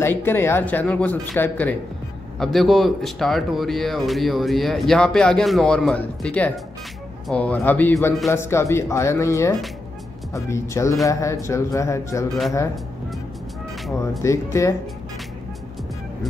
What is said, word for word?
Like करें यार, channel को सब्सक्राइब करें। अब देखो स्टार्ट हो रही है हो रही है हो रही है यहाँ पे आ गया नॉर्मल, ठीक है। और अभी वन प्लस का अभी आया नहीं है, अभी चल रहा है चल रहा है चल रहा है और देखते हैं।